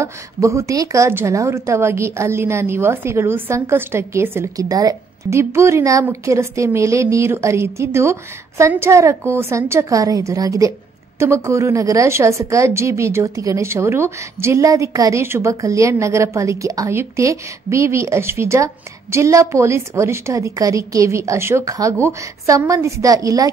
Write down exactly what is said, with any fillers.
ಬಹುತೇಕ ಜಲಾವೃತವಾಗಿ ಅಲ್ಲಿನ ನಿವಾಸಿಗಳು ಸಂಕಷ್ಟಕ್ಕೆ ಸಿಲುಕಿದ್ದಾರೆ. ದಿಬ್ಬೂರಿನ ಮುಖ್ಯ ರಸ್ತೆ ಮೇಲೆ ನೀರು ಹರಿಯುತ್ತಿದ್ದು ಸಂಚಾರಕ್ಕೂ ಸಂಚಕಾರ ಎದುರಾಗಿದೆ. ತುಮಕೂರು ನಗರ ಶಾಸಕ ಜಿಬಿ ಜ್ಯೋತಿ ಗಣೇಶ್ ಅವರು ಜಿಲ್ಲಾಧಿಕಾರಿ ಶುಭ ಕಲ್ಯಾಣ್, ನಗರ ಪಾಲಿಕೆ ಆಯುಕ್ತೆ ಬಿವಿ ಅಶ್ವಿಜಾ, ಜಿಲ್ಲಾ ಪೊಲೀಸ್ ವರಿಷ್ಠಾಧಿಕಾರಿ ಕೆವಿ ಅಶೋಕ್ ಹಾಗೂ ಸಂಬಂಧಿಸಿದ ಇಲಾಖೆ